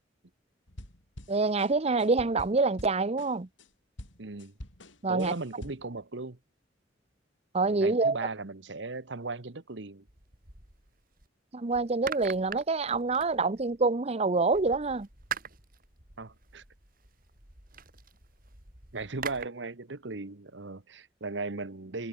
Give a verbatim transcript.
Rồi ngày thứ hai là đi hang động với làng chài đúng không? Ừ. Rồi tối ngày đó mình cũng đi Câu Mực luôn. Rồi ngày thứ ba là mình sẽ tham quan trên đất liền. Tham quan trên đất liền là mấy cái ông nói động Thiên Cung, hang đầu gỗ gì đó ha. À. Ngày thứ ba tham quan trên đất liền ờ, là ngày mình đi